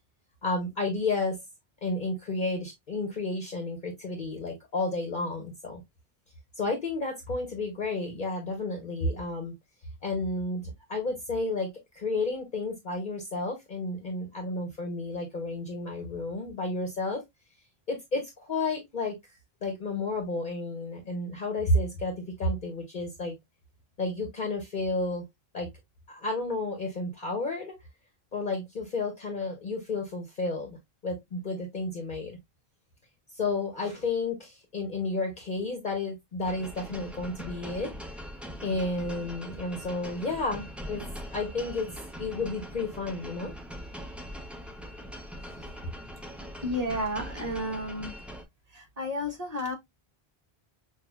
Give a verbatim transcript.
um, ideas in in create in creation in creativity like all day long. So so I think that's going to be great. Yeah, definitely. Um, and I would say like creating things by yourself, and and I don't know, for me, like arranging my room by yourself, it's it's quite like like memorable, and and how would I say, it's gratificante, which is like like you kind of feel like, I don't know if empowered, or like you feel kind of, you feel fulfilled with with the things you made. So I think in in your case, that is that is definitely going to be it. And and so yeah, it's I think it's it would be pretty fun, you know. Yeah, um, I also have